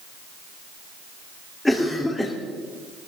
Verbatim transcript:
(no speech)